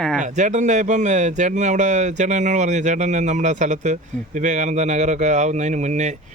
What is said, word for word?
ചേട്ടൻ്റെ ഇപ്പം ചേട്ടൻ അവിടെ ചേട്ടൻ എന്നോട് പറഞ്ഞു ചേട്ടൻ നമ്മുടെ സ്ഥലത്ത് വിവേകാനന്ദ നഗറൊക്കെ ആവുന്നതിന് മുന്നേ